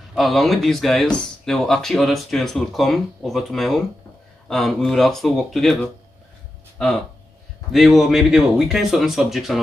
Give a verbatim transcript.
Along with these guys, there were actually other students who would come over to my home, and we would also work together. Uh, they were maybe they were weaker in certain subjects and